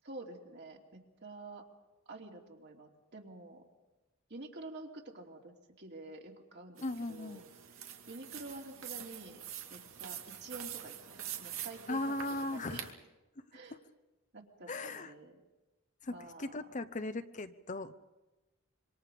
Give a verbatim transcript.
そうですね。めっちゃありだと思います。でも、ユニクロの服とかも私好きでよく買うんですうんうんうん。けど、ユニクロはさすがにめっちゃいちえんとかですね。もう最低価格とああ、かになっちゃったので、そっか、引き取ってまあ、はくれるけど、